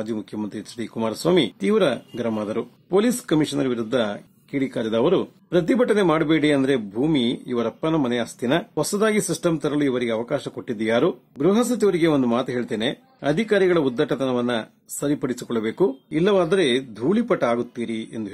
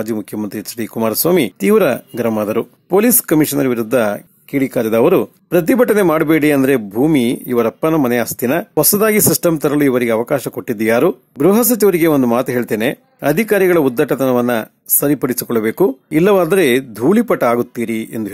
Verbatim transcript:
ಮಾಜಿ ಮುಖ್ಯಮಂತ್ರಿ H D Kumaraswamy ತೀವ್ರ ಗರಂ ಆದರು. ಪೊಲೀಸ್ ಕಮಿಷನರ್ ವಿರುದ್ಧ ಕಿಡಿಕಾರಿದ ಅವರು, ಪ್ರತಿಭಟನೆ ಮಾಡಬೇಡಿ ಅಂದ್ರೆ ಭೂಮಿ ಇವರಪ್ಪನ ಮನೆ ಆಸ್ತಿನ, ಹೊಸದಾಗಿ ಸಿಸ್ಟಮ್ ತರಲು ಇವರಿಗೆ ಅವಕಾಶ ಕೊಟ್ಟಿದ್ದು ಯಾರು? ಗೃಹ ಸಚಿವರಿಗೆ ಒಂದು ಮಾತು ಹೇಳ್ತೇನೆ, ಅಧಿಕಾರಿಗಳ ಉದ್ದಟತನವನ್ನ ಸರಿಪಡಿಸಿಕೊಳ್ಳಬೇಕು, ಇಲ್ಲವಾದರೆ ಧೂಳಿಪಟ ಆಗುತ್ತೀರಿ ಎಂದು